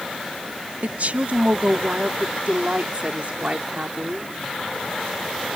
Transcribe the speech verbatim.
The children will go wild with delight, said his wife happily.